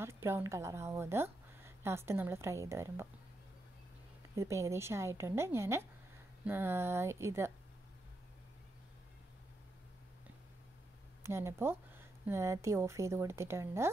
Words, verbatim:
Dark brown colour ആവും അത് last നമ്മൾ ഫ്രൈ ചെയ്ത് വരുമ്പോൾ. ഇതിപ്പോൾ ഏകദേശം ആയിട്ടുണ്ട്. ഞാൻ ഇത് ഞാനിപ്പോൾ തീ ഓഫ് ചെയ്ത് കൊടുത്തിട്ടുണ്ട്.